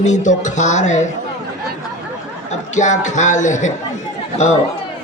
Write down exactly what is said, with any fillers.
नहीं तो खा रहे, अब क्या खा ले।